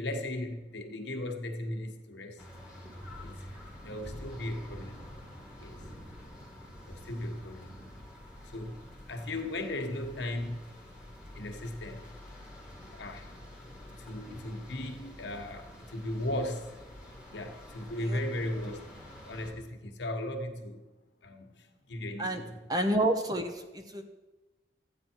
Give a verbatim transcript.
let's say they, they gave us thirty minutes to rest, it, there will still be a problem. Yes, there will still be a problem. So I feel when there is no time in the system, ah, to to be uh, to be worse, yeah, to be very very worse. Honestly speaking, so I would love you to um, give your input. and and also it it will